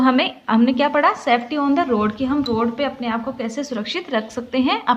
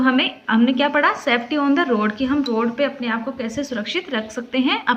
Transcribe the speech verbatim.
हमें हमने क्या पढ़ा, सेफ्टी ऑन द रोड, कि हम रोड पे अपने आप को कैसे सुरक्षित रख सकते हैं।